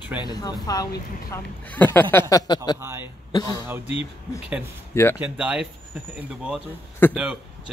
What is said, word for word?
train it. How far we can come. How high or how deep we can, yeah. we can dive in the water. No.